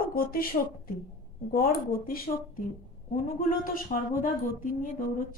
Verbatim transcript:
গতিশক্তি, গড় গতিশক্তি, অণুগুলো তো সর্বদা গতি নিয়ে দৌড়চ্ছে।